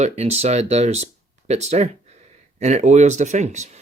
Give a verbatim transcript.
inside those bits there, and it oils the things.